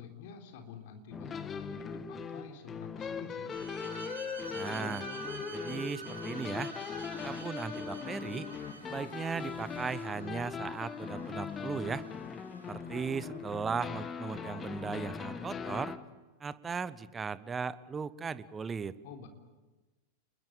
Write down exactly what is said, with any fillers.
Sebaiknya sabun anti bakteri dipakai seberapa kali sih? Nah, jadi seperti ini ya. Sabun antibakteri baiknya dipakai hanya saat benar-benar perlu ya. Seperti setelah mem- memegang benda yang sangat kotor atau jika ada luka di kulit. Oh, Mbak.